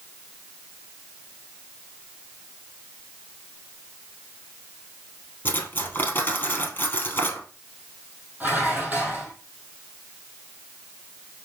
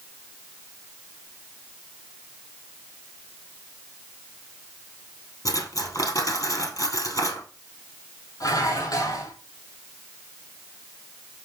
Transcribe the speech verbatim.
(no speech)